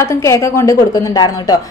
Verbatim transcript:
അതും കേക്ക് കൊണ്ട് കൊടുക്കുന്നുണ്ടായിരുന്നു കേട്ടോ.